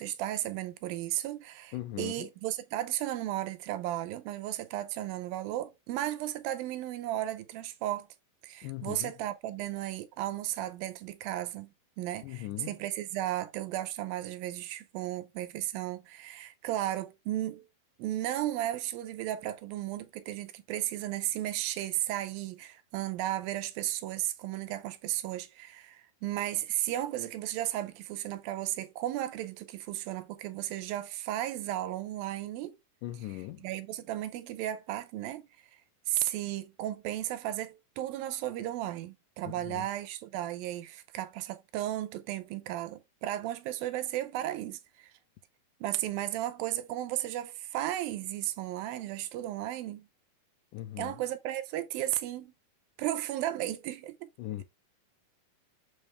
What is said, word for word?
você está recebendo por isso, e Uhum. você está adicionando uma hora de trabalho, mas você está adicionando valor, mas você está diminuindo a hora de transporte. Você Uhum. está podendo aí almoçar dentro de casa, né? Sem Uhum. precisar ter o gasto a mais, às vezes, com, com refeição. Claro, n- não é o estilo de vida para todo mundo, porque tem gente que precisa, né, se mexer, sair, andar, ver as pessoas, se comunicar com as pessoas. Mas se é uma coisa que você já sabe que funciona para você, como eu acredito que funciona, porque você já faz aula online, Uhum. e aí você também tem que ver a parte, né? Se compensa fazer tudo na sua vida online. Uhum. Trabalhar, estudar, e aí ficar passar tanto tempo em casa. Para algumas pessoas vai ser o paraíso. Mas, assim, mas é uma coisa, como você já faz isso online, já estuda online, é uma Uhum. coisa para refletir, assim, profundamente. Uhum.